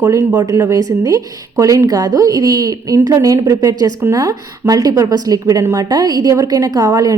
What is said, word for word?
Colin బాటిల్లో వేసింది. Colin కాదు, ఇది ఇంట్లో నేను ప్రిపేర్ చేసుకున్న మల్టీపర్పస్ లిక్విడ్ అనమాట. ఇది ఎవరికైనా కావాలి